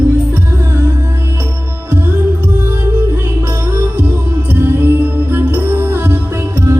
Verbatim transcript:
(no speech)